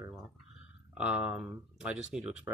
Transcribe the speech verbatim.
very well. Um, I just need to express